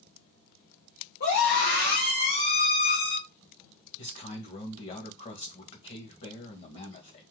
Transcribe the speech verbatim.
His kind roamed the outer crust with the cave bear and the mammoth.